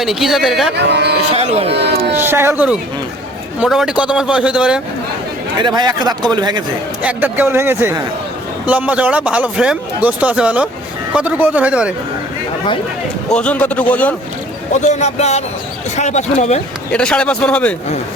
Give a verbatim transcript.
কি জাতের এটা? শাহিওয়াল গরু। মোটামুটি কত মাস বয়স হতে পারে এটা ভাই? একটা দাঁত কেবল ভেঙেছে। এক দাঁত কেবল ভেঙেছে। লম্বা চওড়া, ভালো ফ্রেম, গোস্ত আছে ভালো। কতটুকু ওজন হতে পারে ভাই? ওজন কতটুকু ওজন? ওজন আপনার সাড়ে পাঁচ মণ হবে। এটা সাড়ে পাঁচ মণ হবে।